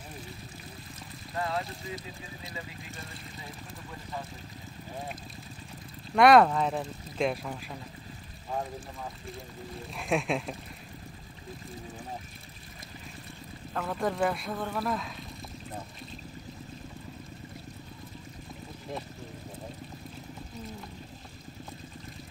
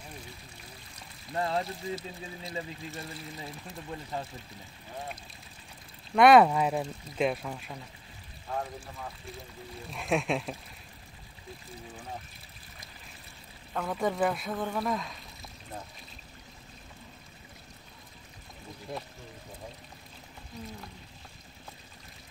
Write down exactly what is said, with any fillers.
ना आज दुई तीन केजी नीला बिक्री करले दिने एरকম তো বলে খাওয়া হচ্ছে হ্যাঁ না ভাইরা দে সমস্যা নাই আর দিন মাছ দিবেন দিয়ে বিক্রি করব না আমরা তো ব্যবসা করব না না শেষ করতে হয়